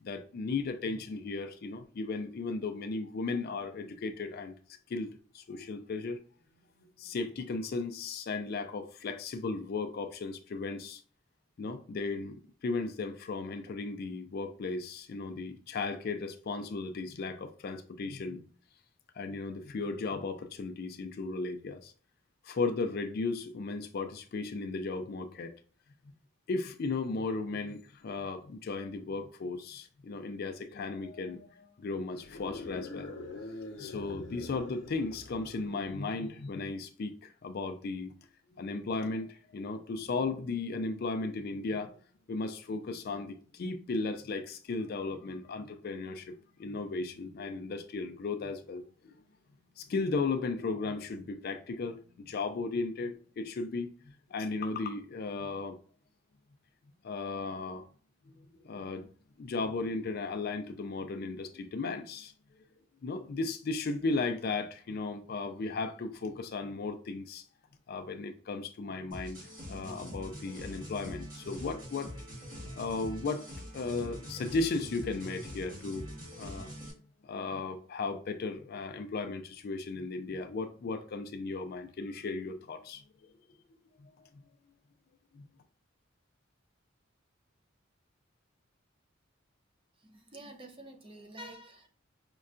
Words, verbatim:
that need attention here. You know, even even though many women are educated and skilled, social pressure, safety concerns, and lack of flexible work options prevents, you know, they prevents them from entering the workplace. You know, the childcare responsibilities, lack of transportation, and you know the fewer job opportunities in rural areas further reduce women's participation in the job market. If you know more women uh, join the workforce, you know India's economy can grow much faster as well. So these are the things comes in my mind when I speak about the unemployment. You know to solve the unemployment in India, we must focus on the key pillars like skill development, entrepreneurship, innovation, and industrial growth as well. Skill development program should be practical, job oriented, it should be. And you know the uh, uh, uh, job oriented and aligned to the modern industry demands. No, this this should be like that. You know uh, we have to focus on more things uh, when it comes to my mind uh, about the unemployment. So what what uh, what uh, suggestions you can make here to uh, uh, have better uh, employment situation in India? What what comes in your mind? Can you share your thoughts? Yeah, definitely. Like